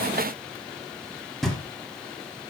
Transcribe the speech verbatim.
(no speech)